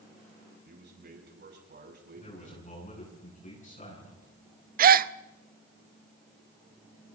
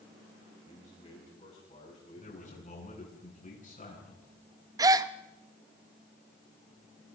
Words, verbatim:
There was a moment of complete silence.